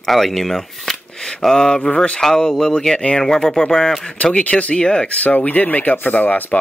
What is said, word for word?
I like Numel. Uh, Reverse Hollow Lilligant and Togekiss E X. So we did make up for that last box.